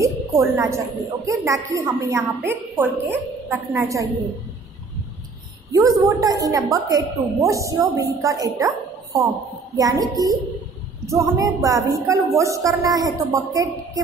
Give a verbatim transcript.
खोलना चाहिए, ओके, ना कि हमें यहाँ पे खोल के रखना चाहिए। Use water in a bucket to wash your vehicle at a home, यानी कि जो हमें व्हीकल वॉश करना है तो बकेट के